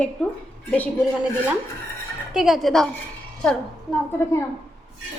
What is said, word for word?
একটু বেশি পরিমাণে দিলাম। ঠিক আছে, দাও, চলো নাও, কেটে খেয়ে নাও।